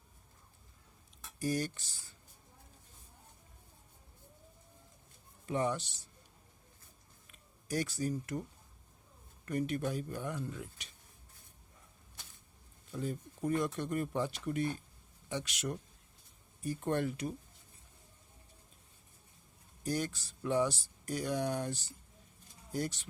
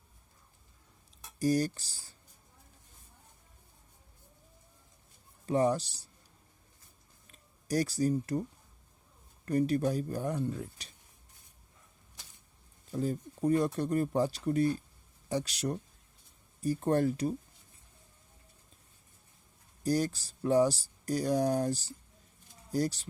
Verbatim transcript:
X plus x into twenty five আর hundred. তাহলে কুড়ি অক্ষর কুড়ি পাঁচ কুড়ি একশো equal to x plus x